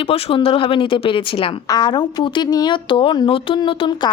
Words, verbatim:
এরপর সুন্দরভাবে নিতে পেরেছিলাম। এবং পুঁতি নিয়েও তো নতুন নতুন